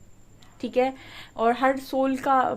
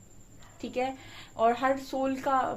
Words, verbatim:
ठीक है, और हर सोल का